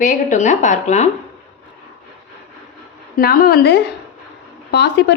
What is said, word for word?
வேகட்டுங்க பார்க்கலாம். நாம் வந்து பாசிப்பருப்பு